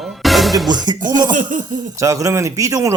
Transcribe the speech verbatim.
아 근데 뭐 꼬마가 자 그러면 B동으로